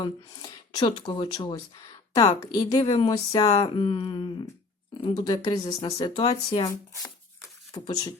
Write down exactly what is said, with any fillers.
чіткого чогось. Так, і дивимося, буде кризисна ситуація по почуттю.